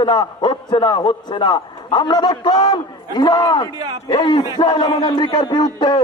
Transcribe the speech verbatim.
না হচ্ছে না হচ্ছে না আমরা দেখলাম ইরান এই ইসরায়েল এবং আমেরিকার বিরুদ্ধে